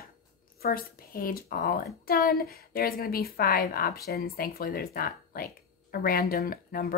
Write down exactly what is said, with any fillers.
first page all done. There's going to be five options. Thankfully, there's not like a random number